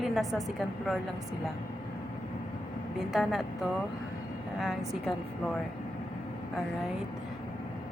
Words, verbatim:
Nasa second floor lang sila. Bintana to ang second floor. Alright.